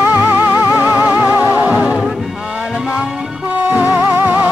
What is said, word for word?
(no speech)